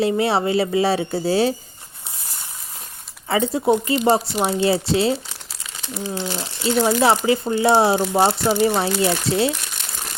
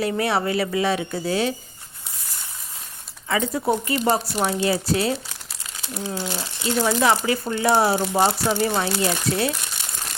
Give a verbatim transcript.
இதுலையுமே அவைலபிளாக இருக்குது. அடுத்து கொக்கி பாக்ஸ் வாங்கியாச்சு. இது வந்து அப்படியே ஃபுல்லாக ஒரு பாக்ஸாகவே வாங்கியாச்சு.